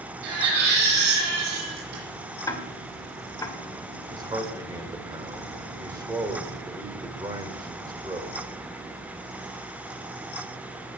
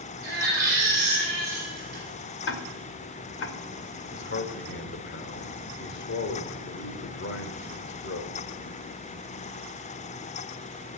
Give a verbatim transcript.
His heart began to pound. He swallowed until he was drying his throat.